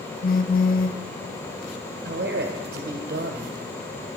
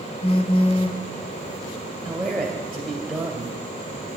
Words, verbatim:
aware it to be done.